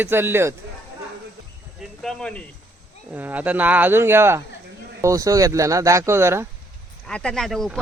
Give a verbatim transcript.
चालले होत चिंतामणी. आता ना अजून घ्यावा. पोसो घेतला ना, दाखव जरा. आता ना